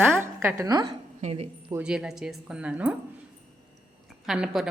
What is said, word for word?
కట్టను ఇది పూజ ఇలా చేసుకున్నాను. అన్నపూర్ణ